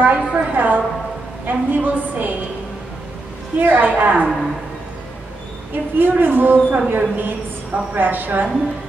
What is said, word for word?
Cry for help, and he will say, "Here I am." If you remove from your midst oppression,